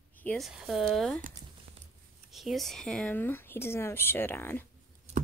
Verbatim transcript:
Here's her. Here's him. He doesn't have a shirt on.